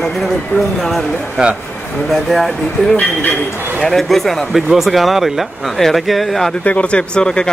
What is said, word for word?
അങ്ങനെ എപ്പോഴും കാണാറില്ല. ബിഗ് ബോസ് കാണാറില്ല. ഇടയ്ക്ക് ആദ്യത്തെ കുറച്ച് എപ്പിസോഡൊക്കെ